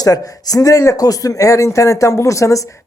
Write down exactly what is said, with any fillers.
Cinderella kostüm eğer internetten bulursanız